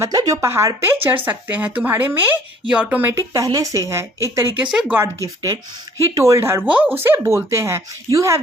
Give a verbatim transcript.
मतलब जो पहाड़ पे चढ़ सकते हैं, तुम्हारे में ये ऑटोमेटिक पहले से है, एक तरीके से God gifted. He told her, वो उसे बोलते हैं, यू हैव